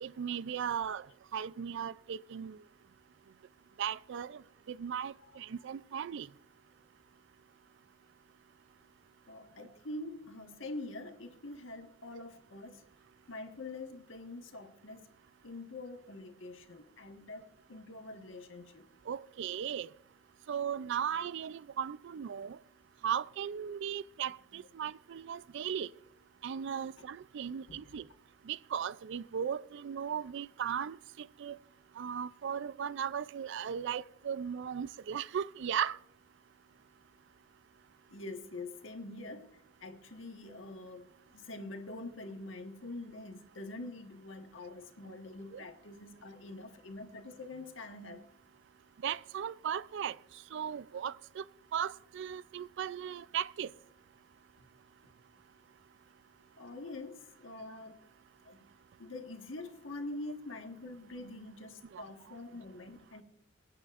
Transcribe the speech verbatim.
It may be a help me uh, taking better with my friends and family. Uh, I think uh, same year it will help all of us. Mindfulness brings softness into our communication and depth into our relationship. Okay, so now I really want to know how can we practice mindfulness daily and uh, something easy because we both know we can't sit uh, for one hours uh, like monks. Yeah. Yes, yes, same here. Actually, uh, same, but don't worry, mindfulness doesn't need one hour. Small daily practices are enough. Even thirty seconds can help. That sounds perfect. So, what's the first uh, simple uh, practice? Oh, yes, uh, the easier one is mindful breathing. Just Yeah. stop for a moment and